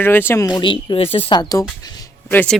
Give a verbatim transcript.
রয়েছে মুড়ি, রয়েছে ছাতু, রয়েছে